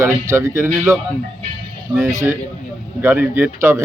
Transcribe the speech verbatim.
গাড়ির চাবি কেড়ে নিল, নিয়ে এসে গাড়ির গেটটা